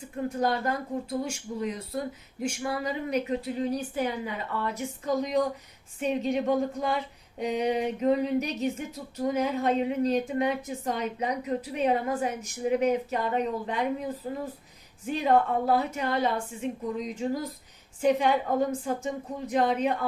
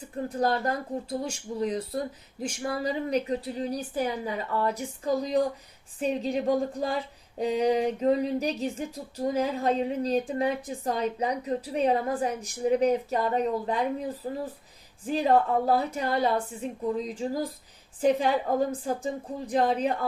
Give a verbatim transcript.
sıkıntılardan kurtuluş buluyorsun. Düşmanların ve kötülüğünü isteyenler aciz kalıyor. Sevgili balıklar, e, gönlünde gizli tuttuğun her hayırlı niyeti mertçe sahiplen. Kötü ve yaramaz endişelere ve efkara yol vermiyorsunuz. Zira Allah-u Teala sizin koruyucunuz. Sefer, alım, satım, kul, cariye,